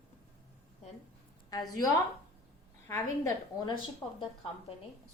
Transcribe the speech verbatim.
Then as you are having that ownership of the company,